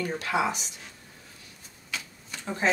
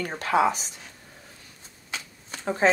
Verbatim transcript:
in your past. Okay?